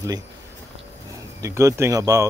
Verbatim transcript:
The good thing about